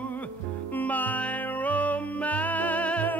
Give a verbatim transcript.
My romance